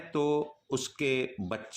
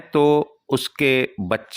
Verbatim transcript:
तो उसके बच्चे